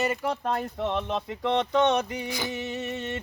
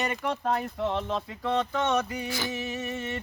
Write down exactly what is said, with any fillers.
এর কথাই চলস কতদিন